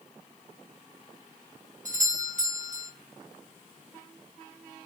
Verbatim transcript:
(no speech)